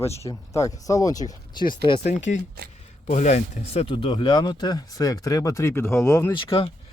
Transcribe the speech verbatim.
Так, салончик чистесенький. Погляньте, все тут доглянуте, все як треба, три підголовничка.